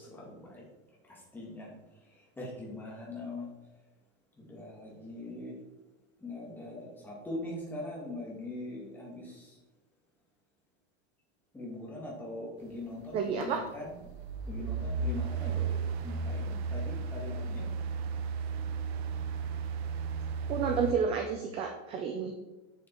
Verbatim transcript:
selalu baik pastinya. Eh gimana? Udah lagi nggak ada Sabtu nih sekarang, lagi habis liburan atau pergi nonton? Lagi apa? Kan? Pergi nonton gimana tuh? Ngapain tadi hari-harinya? Aku nonton film aja sih Kak hari ini.